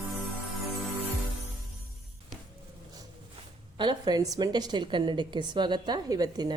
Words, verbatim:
Hello friends, Mandya style ಕನ್ನಡಕ್ಕೆ ಸ್ವಾಗತ. ಇವತ್ತಿನ